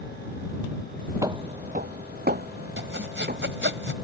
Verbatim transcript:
(no speech)